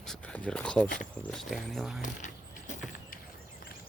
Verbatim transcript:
Super, weer een grootste van de sterrenheel.